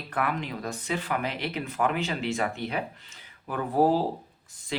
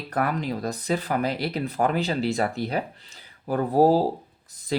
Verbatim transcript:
काम नहीं होता, सिर्फ हमें एक इन्फॉर्मेशन दी जाती है और वो